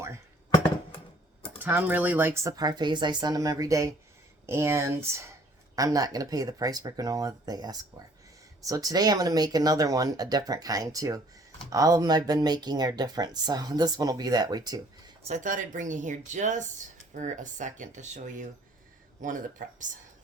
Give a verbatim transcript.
Tom really likes the parfaits. I send him every day, and I'm not going to pay the price for canola that they ask for. So today I'm going to make another one, a different kind too. All of them I've been making are different, so this one will be that way too. So I thought I'd bring you here just for a second to show you one of the preps.